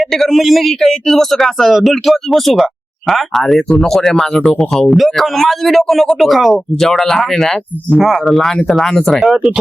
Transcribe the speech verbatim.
म्हणजे मी काय इथेच बसू का असं डुलकी वाजत बसू का? हा अरे तू नको रे माझं डोकं खाऊ. डोकं माझं बी डोकं नको तू खाऊ. जेवढा लहान आहे ना लहान तर लहानच राहील.